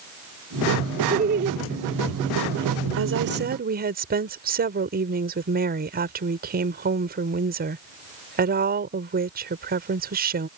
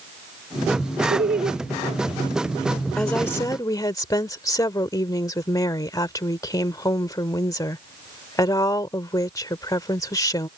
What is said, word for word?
As I said, we had spent several evenings with Mary after we came home from Windsor, at all of which her preference was shown.